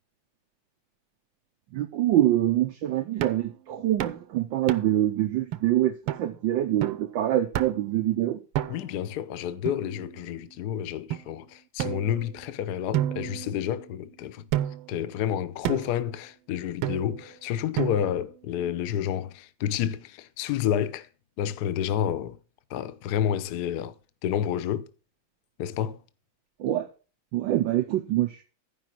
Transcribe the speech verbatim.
Du coup, heu, mon cher ami, j'avais trop envie qu'on parle de de jeux vidéo. Est-ce que ça te dirait de de parler avec moi de jeux vidéo? Oui, bien sûr, ah, j'adore les jeux, les jeux vidéo, et j'ad- genre, c'est mon hobby préféré là, et je sais déjà que t'es, vra- t'es vraiment un gros fan des jeux vidéo, surtout pour euh, les, les jeux genre de type Souls-like. Là, je connais déjà, euh, t'as vraiment essayé euh, de nombreux jeux, n'est-ce pas? Ouais, ouais, bah écoute, moi je